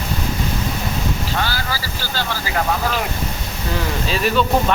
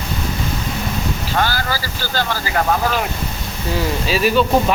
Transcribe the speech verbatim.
হ্যাঁ রোজ চলছে আমার দিকে ভালো রোজ হুম এদিকেও খুব